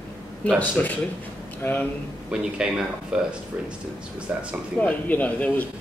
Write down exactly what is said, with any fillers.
Not especially. Um, when you came out first, for instance, was that something? Well, that you know, there was